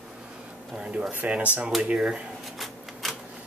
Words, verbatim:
We're going to do our fan assembly here.